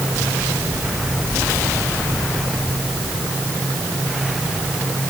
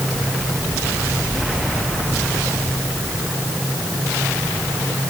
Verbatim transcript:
(no speech)